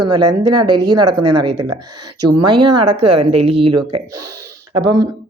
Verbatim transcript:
ഒന്നുമില്ല, എന്തിനാണ് ഡൽഹി നടക്കുന്നതെന്ന് അറിയത്തില്ല, ചുമ്മാ ഇങ്ങനെ നടക്കുക അവൻ ഡൽഹിയിലുമൊക്കെ. അപ്പം